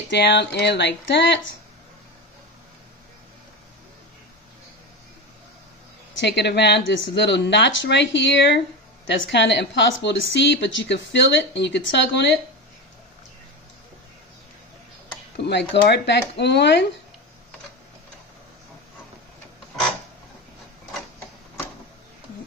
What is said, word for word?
Down in like that. Take it around this little notch right here. That's kind of impossible to see, but you can feel it and you can tug on it. Put my guard back on.